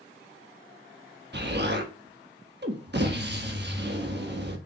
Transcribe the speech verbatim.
(no speech)